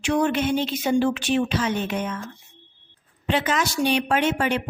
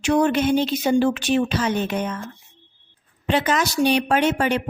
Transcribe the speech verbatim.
चोर गहने की संदूकची उठा ले गया। प्रकाश ने पड़े पड़े